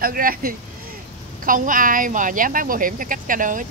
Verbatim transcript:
Thật ra không có ai mà dám bán bảo hiểm cho cascader hết.